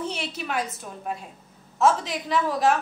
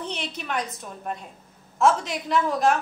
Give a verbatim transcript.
ही एक ही माइलस्टोन पर है। अब देखना होगा